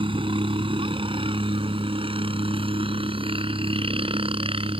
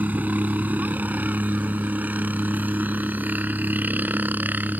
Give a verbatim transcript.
(no speech)